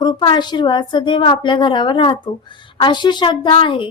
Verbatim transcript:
कृपा आशीर्वाद सदैव आपल्या घरावर राहतो अशी श्रद्धा आहे.